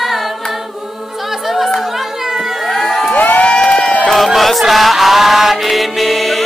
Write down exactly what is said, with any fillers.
Kemesraan ini